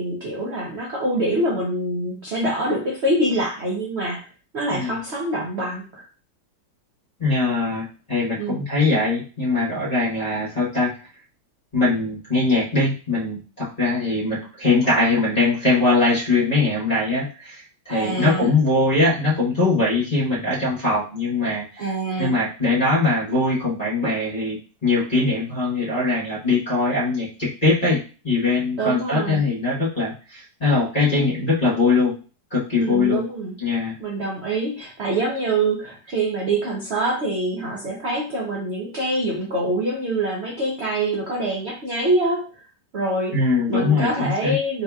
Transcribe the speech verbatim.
Thì, kiểu là, nó có ưu điểm là mình sẽ đỡ được cái phí đi lại nhưng mà nó lại không Ừm. sống động bằng. Ờ, thì mình cũng Ừm. thấy vậy, nhưng mà rõ ràng là, sao ta, mình nghe nhạc đi, mình thật ra thì mình hiện tại thì mình đang xem qua livestream mấy ngày hôm nay á, thì nó cũng À. vui á, nó cũng thú vị khi mình ở trong phòng, nhưng mà nhưng À. mà để nói mà vui cùng bạn bè thì nhiều kỷ niệm hơn thì rõ ràng là đi coi âm nhạc trực tiếp ấy, event, Đúng concert á rồi. thì nó rất là nó là một cái trải nghiệm rất là vui luôn, cực kỳ vui Ừm, luôn. đúng rồi, Yeah. mình đồng ý. Tại giống như khi mà đi concert thì họ sẽ phát cho mình những cái dụng cụ giống như là mấy cái cây mà có đèn nhấp nháy á, rồi Ừm, đúng mình rồi, có chính thể xác. được